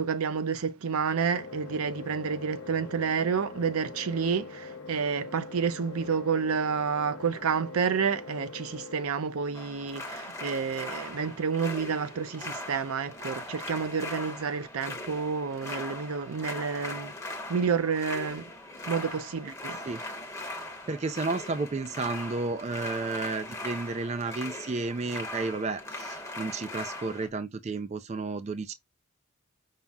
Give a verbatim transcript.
che abbiamo due settimane, eh, direi di prendere direttamente l'aereo, vederci lì, eh, partire subito col, col camper e ci sistemiamo poi, eh, mentre uno guida l'altro si sistema, ecco, cerchiamo di organizzare il tempo nel, miglior, nel miglior eh, modo possibile. Sì. Perché se no stavo pensando eh, di prendere la nave insieme, ok, vabbè, non ci trascorre tanto tempo, sono dodici